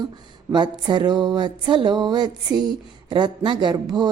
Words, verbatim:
వత్సరో వత్సలో వత్సి రత్నగర్భో